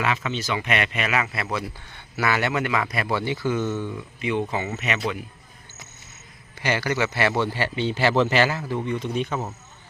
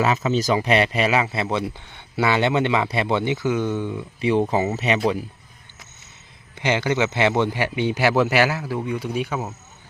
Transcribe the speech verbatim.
ล่างเขามีสองแพรแพรล่างแพรบนนานแล้วมันจะมาแพรบนนี่คือวิวของแพรบนแพรเขาเรียกว่าแพรบนแพรมีแพรบนแพรล่างดูวิวตรงนี้ครับผม